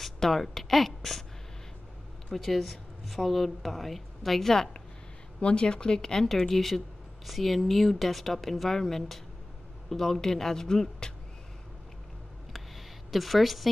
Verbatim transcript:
start X, which is followed by like that. Once you have clicked entered, you should see a new desktop environment logged in as root. The first thing